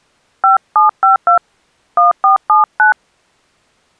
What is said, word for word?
(no speech)